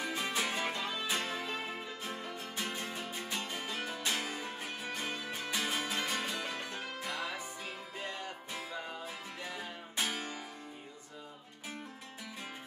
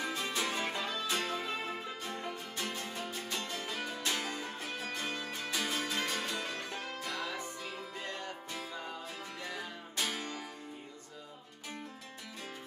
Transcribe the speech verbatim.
(no speech)